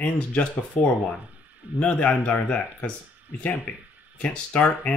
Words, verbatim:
end just before one. None of the items are that, because you can't be. You can't start and